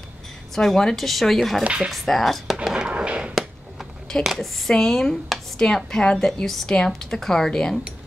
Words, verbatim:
So I wanted to show you how to fix that. Take the same stamp pad that you stamped the card in,